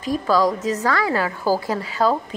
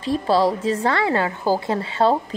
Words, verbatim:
people, designer who can help you.